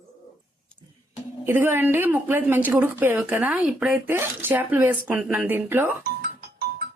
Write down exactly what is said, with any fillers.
ఇదిగోనండి ముక్కలు అయితే మంచిగా ఉడికిపోయావు కదా. ఇప్పుడైతే చేపలు వేసుకుంటున్నాను దీంట్లో.